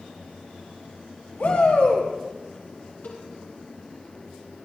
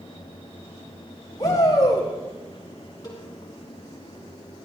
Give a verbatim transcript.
Woo!